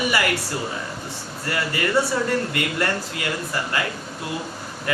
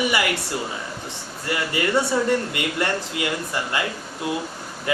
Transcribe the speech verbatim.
sunlight से हो रहा है, तो there is a certain wavelength we have in sunlight, तो